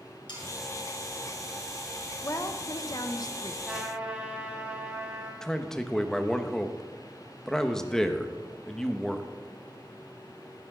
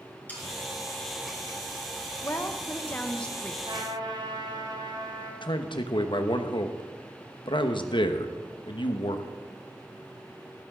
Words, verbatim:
Well, put it down as three. Tried to take away my one hope, but I was there, and you weren't.